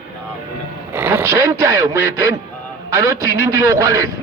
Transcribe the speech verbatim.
Senta ya muyetin. Ano tinin dilo kwalis.